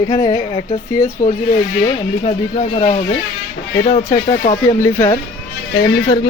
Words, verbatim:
এখানে একটা CS four zero eight zero amplifier বিক্রয় করা হবে। এটা হচ্ছে একটা কপি অ্যাম্পলিফায়ার। এই অ্যাম্পলিফায়ারগুলো